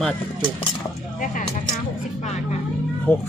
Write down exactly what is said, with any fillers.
มาจุกๆได้ค่ะราคาหกสิบบาทค่ะหก